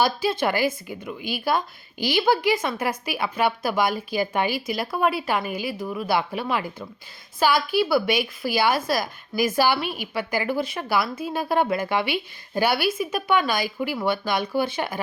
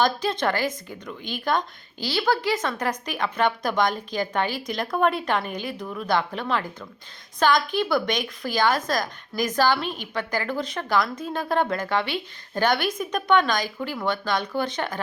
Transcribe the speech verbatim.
ಅತ್ಯಾಚಾರ ಎಸಗಿದ್ರು. ಈಗ ಈ ಬಗ್ಗೆ ಸಂತ್ರಸ್ತೆ ಅಪ್ರಾಪ್ತ ಬಾಲಕಿಯ ತಾಯಿ ತಿಲಕವಾಡಿ ಠಾಣೆಯಲ್ಲಿ ದೂರು ದಾಖಲು ಮಾಡಿದ್ರು. ಸಾಕಿಬ್ ಬೇಗ್ ಫಿಯಾಜ್ ನಿಜಾಮಿ ಇಪ್ಪತ್ತೆರಡು ವರ್ಷ, ಗಾಂಧಿನಗರ ಬೆಳಗಾವಿ. ರವಿ ಸಿದ್ದಪ್ಪ ನಾಯ್ಕುಡಿ ಮೂವತ್ನಾಲ್ಕು ವರ್ಷ,